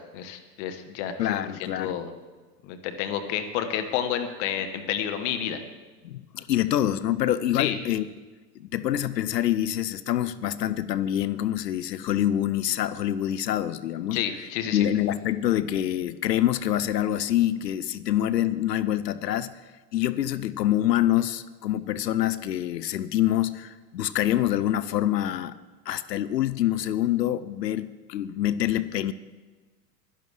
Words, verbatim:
Es, es ya Claro, claro. siento, te tengo que, porque pongo en, en- en peligro mi vida. Y de todos, ¿no? Pero igual Sí, eh, te pones a pensar y dices, estamos bastante también, ¿cómo se dice? Hollywoodiza- hollywoodizados, digamos, sí, sí, sí, en el sí. aspecto de que creemos que va a ser algo así, que si te muerden no hay vuelta atrás. Y yo pienso que como humanos, como personas que sentimos, buscaríamos de alguna forma hasta el último segundo ver, meterle penitencia